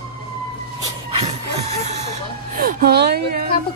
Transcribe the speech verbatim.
Hayır.